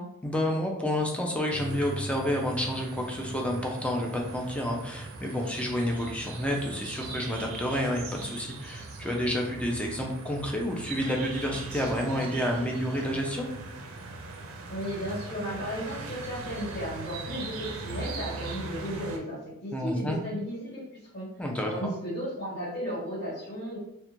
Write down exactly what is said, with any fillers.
Ben, moi, pour l'instant, c'est vrai que j'aime bien observer avant de changer quoi que ce soit d'important, je vais pas te mentir, hein. Mais bon, si je vois une évolution nette, c'est sûr que je m'adapterai, hein, y a pas de souci. Tu as déjà vu des exemples concrets où le suivi de la biodiversité a vraiment aidé à améliorer la gestion? Oui, bien sûr. Hein. Par exemple, sur certaines fermes, dans plus de coccinelles, ça a permis de réduire les insecticides et de Mhm. stabiliser les pucerons, tandis Intéressant. que d'autres ont adapté leur rotation